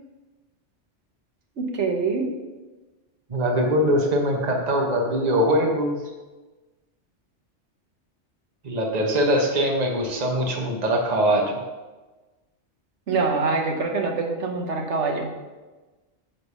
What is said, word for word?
Ok. La segundo es que me encanta jugar videojuegos. Y la tercera es que me gusta mucho montar a caballo. No, ay, yo creo que no te gusta montar a caballo.